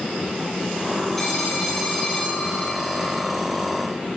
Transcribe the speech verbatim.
(no speech)